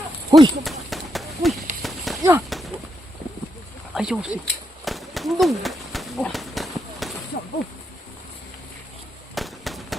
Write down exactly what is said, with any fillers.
Uy! Uy! Ya! Ayos eh! Indong! Oh!